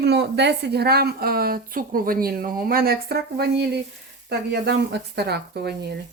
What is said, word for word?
десять грам цукру ванільного. У мене екстракт ванілі, так я дам екстракту ванілі.